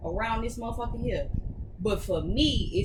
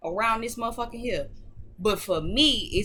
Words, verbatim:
around this motherfucker here. But for me, it's